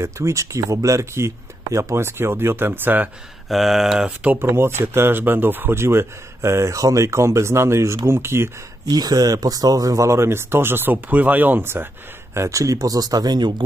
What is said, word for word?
Twitchki, woblerki japońskie od J M C. W tą promocję też będą wchodziły Honeycomby, znane już gumki. Ich podstawowym walorem jest to, że są pływające, czyli po zostawieniu